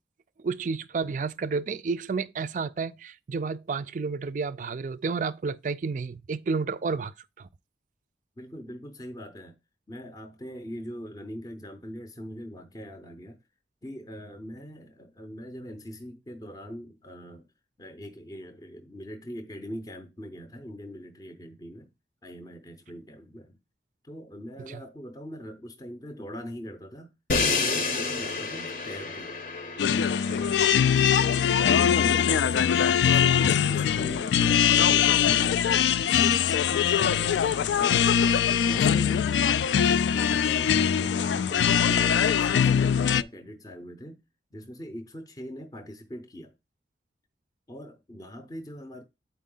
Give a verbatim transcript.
उस चीज का अभ्यास कर रहे होते हैं। एक समय ऐसा आता है जब आज पांच किलोमीटर भी आप भाग रहे होते हैं और आपको लगता है कि नहीं, एक किलोमीटर और भाग सकता हूँ। बिल्कुल बिल्कुल सही बात है। मैं आपने ये जो रनिंग का एग्जांपल दिया, इससे मुझे वाकया याद आ गया कि अ, मैं अ, मैं जब एनसीसी के दौरान अ, एक मिलिट्री एकेडमी कैंप में गया था, इंडियन मिलिट्री एकेडमी में, आईएमए अटैचमेंट कैंप में। तो मैं अगर अच्छा। आपको बताऊं, मैं र- उस टाइम पे दौड़ा नहीं करता था, मैं दौड़ करता था तैर के। कैडेट्स आए हुए थे जिसमें से एक सौ छह ने पार्टिसिपेट किया, और वहां पे जब हमारे